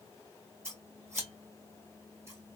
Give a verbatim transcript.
(no speech)